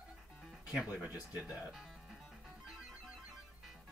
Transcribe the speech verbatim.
Can't believe I just did that.